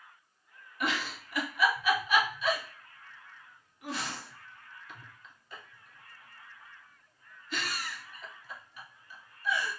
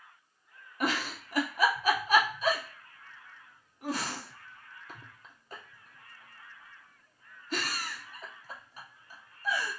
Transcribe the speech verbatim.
(no speech)